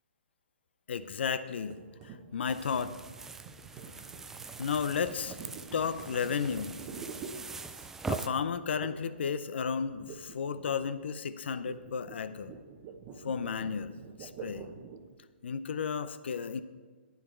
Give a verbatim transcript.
Exactly. My thought. Now let's talk revenue. A farmer currently pays around four thousand to six hundred per acre for manure spray. Instead of,